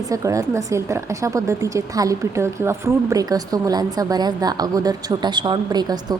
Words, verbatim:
असं कळत नसेल तर अशा पद्धतीचे थालीपीठं किंवा फ्रूट ब्रेक असतो मुलांचा, बऱ्याचदा अगोदर छोटा शॉर्ट ब्रेक असतो